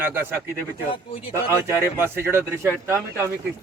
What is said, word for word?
Nagasaki ਦੇ ਵਿੱਚ ਤਾਂ ਆ ਚਾਰੇ ਪਾਸੇ ਜਿਹੜਾ ਦ੍ਰਿਸ਼ ਹੈ ਤਾਂ ਵੀ ਤਾਂ ਵੀ